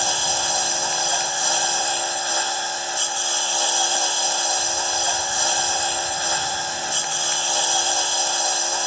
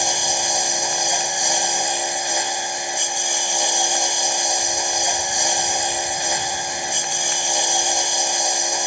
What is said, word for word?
(no speech)